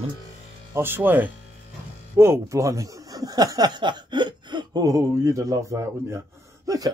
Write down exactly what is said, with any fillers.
I swear. Whoa, blimey. Oh, you'd have loved that, wouldn't you? Look at